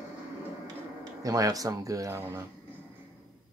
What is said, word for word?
They might have something good, I don't know.